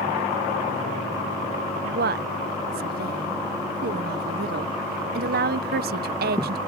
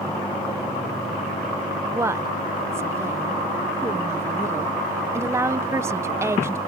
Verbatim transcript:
Why, said Fanny, cooling off a little, and allowing Percy to edge and